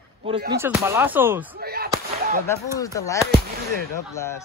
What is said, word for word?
Por os pinches balaços. Well, that was the lighter, use it up last.